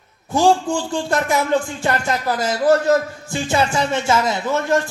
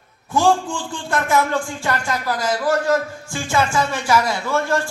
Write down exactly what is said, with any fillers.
खूब कूद कूद करके हम लोग शिव चर्चा कर रहे हैं, रोज शिव चर्चा में जा रहे हैं, रोज रोज